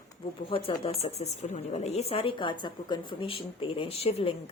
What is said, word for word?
वो बहुत ज्यादा सक्सेसफुल होने वाला है। ये सारे कार्ड्स आपको कंफर्मेशन दे रहे हैं। शिवलिंग,